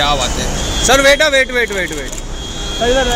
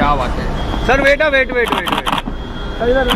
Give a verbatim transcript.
क्या बात है sir. Wait wait wait wait wait